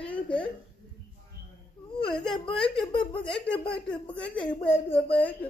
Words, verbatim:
Bukan